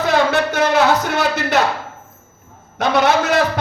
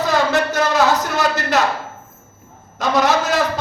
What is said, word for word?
ಅಂಬೇಡ್ಕರ್ ಅವರ ಆಶೀರ್ವಾದದಿಂದ ನಮ್ಮ ರಾಮ್ ವಿಲಾಸ್